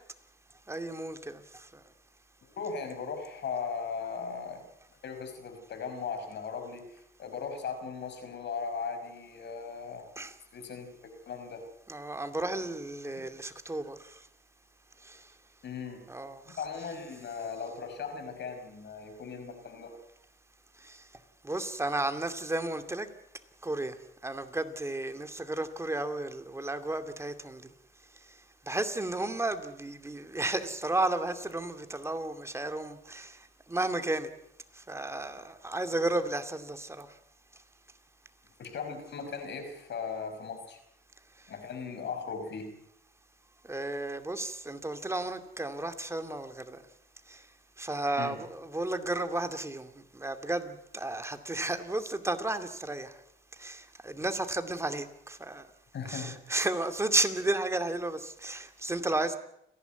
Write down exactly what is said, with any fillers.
اي مول كده في بروح يعني بروح ايرو فيستيفال في التجمع عشان اقرب لي، بروح ساعات مول مصر ومول العرب عادي، ريسنت الكلام ده. اه انا بروح اللي في اكتوبر. امم اه عموما لو ترشح لي مكان يكون المكان ده. بص انا عن نفسي زي ما قلت لك كوريا، انا بجد نفسي اجرب كوريا قوي والاجواء بتاعتهم دي. بحس ان هم بي بي الصراحه انا بحس ان هم بيطلعوا مشاعرهم مهما كانت، فعايز اجرب الاحساس ده الصراحه. ترشح لي مكان ايه في مصر؟ مكان اخرج فيه. أه بص انت قلت لي عمرك ما رحت شرم او الغردقه، فبقول لك جرب واحده فيهم بجد. هت... بص انت هتروح تستريح، الناس هتخدم عليك، ف ما اقصدش ان دي الحاجه الحلوه، بس بس انت لو عايز